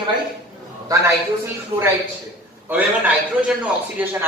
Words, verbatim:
ભાઈ તો નાઇટ્રોસિલ ક્લોરાઇડ છે. હવે એમાં નાઇટ્રોજન નું ઓક્સિડેશન